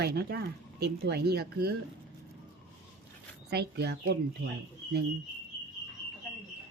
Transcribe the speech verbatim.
ถ้วยนะจ้าเต็มถ้วยนี่ก็คือใส่เกลือก้นถ้วยหนึ่ง